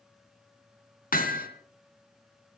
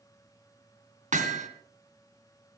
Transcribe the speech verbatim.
(no speech)